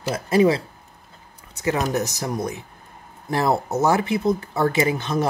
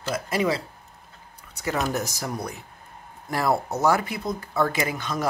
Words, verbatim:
But anyway, let's get on to assembly. Now, a lot of people are getting hung up